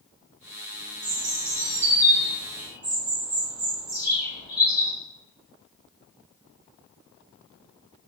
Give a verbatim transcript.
(no speech)